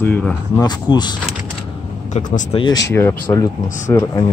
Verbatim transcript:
сыра. На вкус как настоящий абсолютно сыр, а не